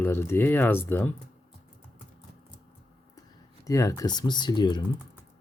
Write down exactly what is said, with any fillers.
diye yazdım. Diğer kısmı siliyorum.